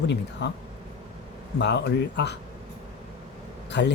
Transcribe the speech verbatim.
물입니다. 마을 아 갈래